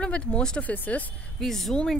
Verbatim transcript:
with most of this is we zoom in